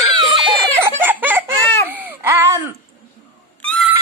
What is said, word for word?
um